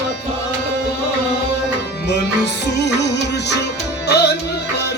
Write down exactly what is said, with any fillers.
Mansurcu